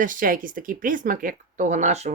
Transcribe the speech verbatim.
ще якийсь такий присмак, як того нашого